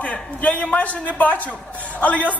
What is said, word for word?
Я її майже не бачу, але я